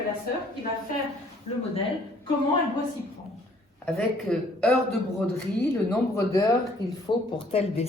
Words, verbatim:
La sœur qui va faire le modèle, comment elle doit s'y prendre. Avec heures de broderie, le nombre d'heures qu'il faut pour tel dessin.